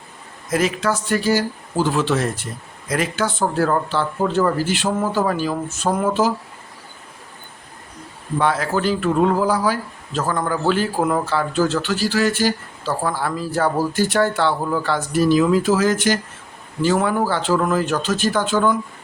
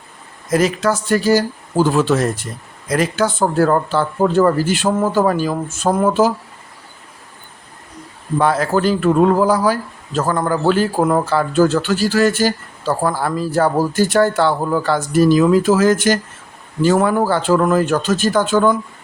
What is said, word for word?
Rectus থেকে উদ্ভূত হয়েছে। রেকটাস শব্দের তাৎপর্য বা বিধিসম্মত বা নিয়মসম্মত বা অ্যাকর্ডিং টু রুল বলা হয়। যখন আমরা বলি কোনো কার্য যথোচিত হয়েছে, তখন আমি যা বলতে চাই তা হলো কাজটি নিয়মিত হয়েছে। নিয়মানুগ আচরণই যথোচিত আচরণ।